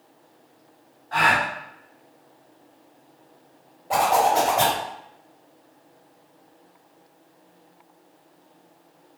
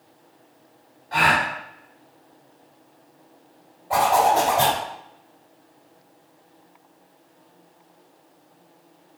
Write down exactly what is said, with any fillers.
(no speech)